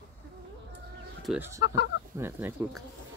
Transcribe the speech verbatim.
Tu jeszcze. A, nie, to nie kulka.